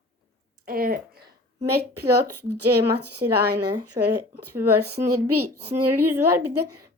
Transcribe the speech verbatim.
e, Mac Pilot C maddesiyle aynı. Şöyle tipi böyle sinirli bir sinirli yüzü var. Bir de